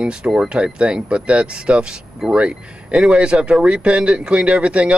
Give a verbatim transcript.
store type thing, but that stuff's great. Anyways, after I repinned it and cleaned everything up,